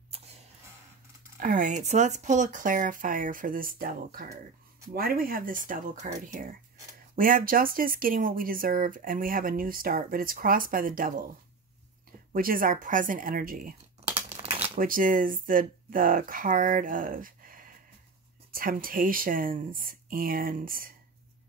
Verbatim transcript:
All right, so let's pull a clarifier for this Devil card. Why do we have this Devil card here? We have justice, getting what we deserve, and we have a new start, but it's crossed by the Devil, which is our present energy, which is the, the card of temptations and